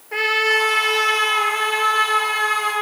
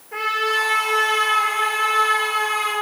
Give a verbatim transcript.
(no speech)